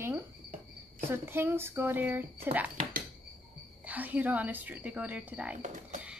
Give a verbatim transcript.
So things go there today. Tell you the honest truth, they go there today.